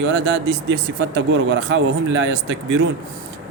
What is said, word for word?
وردا دي دي صفات تقول ورخا وهم لا يستكبرون